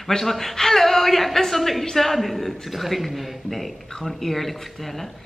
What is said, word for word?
Maar ze van, hallo, ja, ik ben Sander Isa. Toen dacht ik, nee, gewoon eerlijk vertellen.